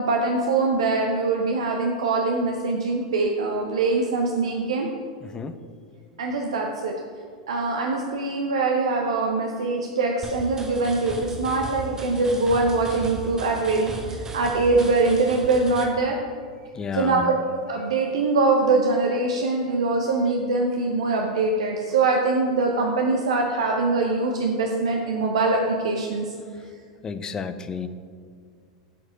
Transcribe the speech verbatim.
button phone where we will be having calling, messaging, pay, uh, playing some snake game, and just that's it. Uh, and a screen where you have a message, text, and just given to you. It's not like you can just go and watch on YouTube at very at age where internet was not there. So Yeah. nowadays, updating of the generation will also make them feel more updated. So I think the companies are having a huge investment in mobile applications. Exactly.